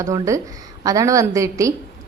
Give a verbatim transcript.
അതുകൊണ്ട് അതാണ് വെന്ത് കിട്ടി.